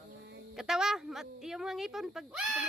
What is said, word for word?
Katawa, mat, yung mga ngipon pag, pag